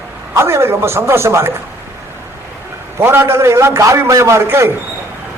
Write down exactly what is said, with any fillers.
அது எனக்கு ரொம்ப சந்தோஷமா இருக்கு. போராட்டத்தில் எல்லாம் காவிமயமா இருக்கு.